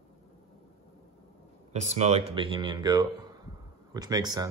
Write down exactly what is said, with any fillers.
They smell like the Bohemian goat, which makes sense.